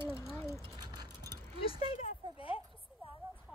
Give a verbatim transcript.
Just stay there for a bit. Just stay there. That's fine.